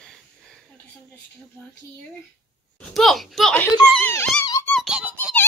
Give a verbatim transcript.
I guess I'm just gonna walk here. Bo, Bo, I heard you screaming.